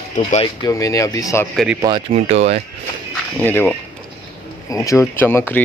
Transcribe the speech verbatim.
तो बाइक जो मैंने अभी साफ़ करी पाँच मिनट हुआ है, ये देखो जो चमक रही